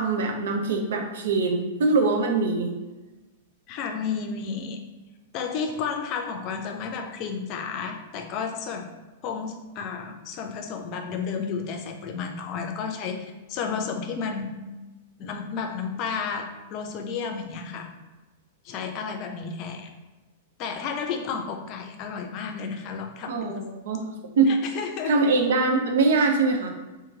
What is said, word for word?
ทำแบบน้ำพริกแบบคีนเพิ่งรู้ว่ามันมีค่ะมีมีแต่ที่กวางทำของกวางจะไม่แบบคลีนจ๋าแต่ก็ส่วนคงอ่าส่วนผสมแบบเดิมๆอยู่แต่ใส่ปริมาณน้อยแล้วก็ใช้ส่วนผสมที่มันน้ำแบบน้ำปลาโลโซเดียมอย่างเงี้ยค่ะใช้อะไรแบบนี้แทนแต่ถ้าน้ำพริกอ่องอกไก่อร่อยมากเลยนะคะลองทำดู ทำเองได้มันไม่ยากใช่ไหมคะ